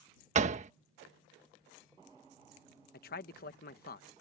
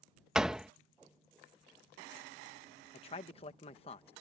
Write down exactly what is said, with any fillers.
I tried to collect my thoughts.